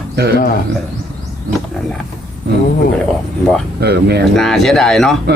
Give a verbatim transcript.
เออนั่นแหละโอ้โหออกบ่เออแม่น่าเสียดายเนาะ